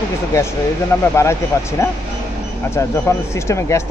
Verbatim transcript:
কিছু গ্যাস এই জন্য আমরা বাড়াইতে পারছি না। আচ্ছা, যখন সিস্টেমে গ্যাস